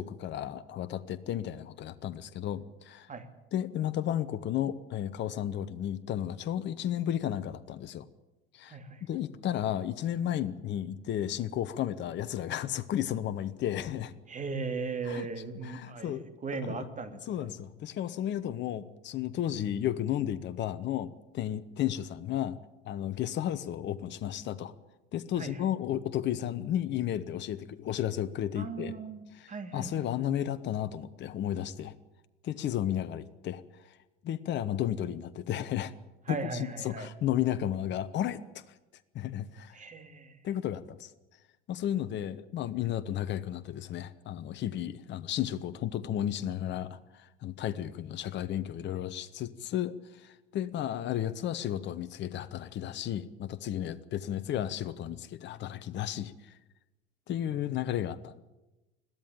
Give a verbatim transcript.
クから渡ってってみたいなことをやったんですけど、はい。で、またバンコクの、えーカオサン通りに行ったのがちょうどいちねんぶりかなんかだったんですよ。はいはい。で、行ったら、いちねんまえにいて親交を深めた奴らがそっくりそのままいて、へえ、うんあそう、ご縁があったんですね。そうなんですよ。で、しかもその宿も、その当時よく飲んでいたバーの店、店主さんが、あの、ゲストハウスをオープンしましたと。で、当時のはいはい。お、お得意さんに E メールで教えてく、お知らせをくれてあいて、あ、はいあ、そういえばあんはいはい。なメールあったなと思って思い出して、で、地図を見ながら行って、で、行ったら、まあ、ドミトリーになってて、で、はいはいはいそう、はい。飲み仲間が、あれとか言って、へっていうことがあったんです。まあ、そういうので、まあ、みんなと仲良くなってですね、あの、日々、あの、寝食を本当共にしながら、あの、タイという国の社会勉強をいろいろしつつ、で、まあ、あるやつは仕事を見つけて働き出し、また次のや別のやつが仕事を見つけて働き出し、っていう流れがあった。